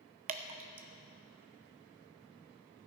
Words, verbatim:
(no speech)